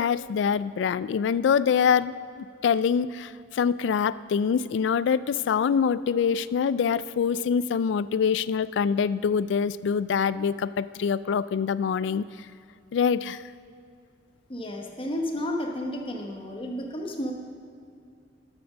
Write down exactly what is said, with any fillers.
That's their brand. Even though they are telling some crap things in order to sound motivational, they are forcing some motivational content. Do this, do that, wake up at three o'clock in the morning. Right. Yes, then it's not authentic anymore. It becomes more